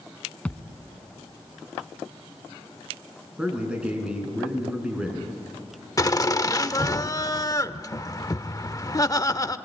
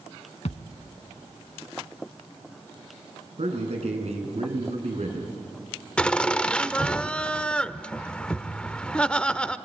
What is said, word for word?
Thirdly, they gave me Ridden Ruby Ridden. Number!